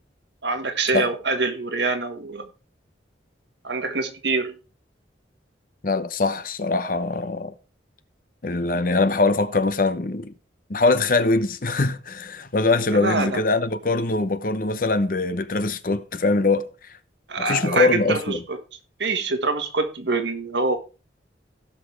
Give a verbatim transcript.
عندك سيا لا وأديل وريانا وعندك ناس كتير. لا لا صح الصراحة. ال- يعني أنا بحاول أفكر مثلا، بحاول أتخيل ويجز ما بقاش يبقى لا ويجز لا كده، أنا بقارنه بقارنه مثلا ب- بترافيس سكوت، فاهم اللي هو مفيش آه، مقارنة راجل ترافيس أصلا. سكوت، مفيش ترافيس سكوت بين هو